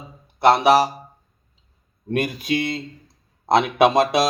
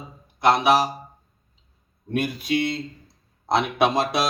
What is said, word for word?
कांदा, मिरची आणि टमाटर